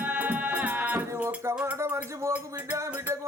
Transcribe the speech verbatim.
ఒక్క మాట మర్చిపోకు బిడ్డ బిడ్డకు